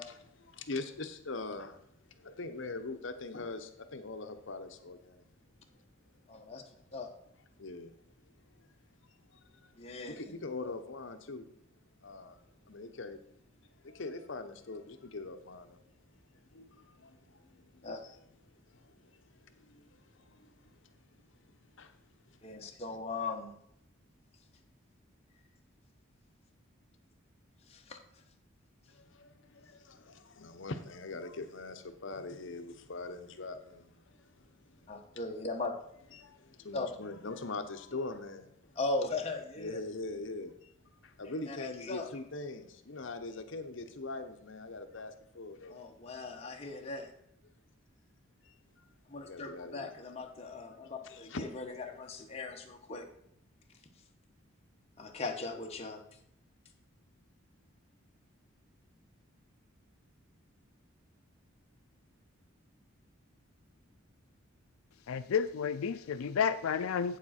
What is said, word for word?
Yes, it's. Uh, I think Mary Ruth. I think hers. I think all of her products are organic. Oh, that's fucked up. Yeah. Yeah. You can, you can order offline too. Uh, I mean, they carry. They carry. They find it in the store, but you can get it offline. Uh, yeah. So um. One thing I gotta get my ass up out of here before I didn't drop it. I feel you. That might too much money. I'm talking about this store, man. Oh, yeah, yeah, yeah. yeah. I really man, can't even get two things. You know how it is. I can't even get two items, man. I got a basket full. Though. Oh wow, I hear that. I'm gonna stir my back because I'm about to. Uh, I'm about to get ready. I gotta run some errands real quick. I'll catch up with y'all. At this point, he should be back by now.